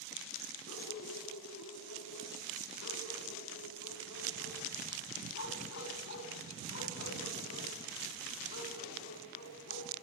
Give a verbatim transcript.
(no speech)